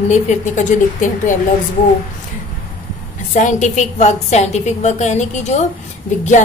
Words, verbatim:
घूमने फिरने का जो लिखते हैं ट्रेवलर्स, वो साइंटिफिक वर्क, साइंटिफिक वर्क यानी कि जो विज्ञान